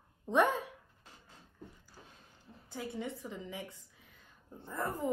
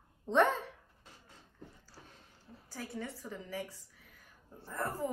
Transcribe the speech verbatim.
What? I'm taking this to the next level.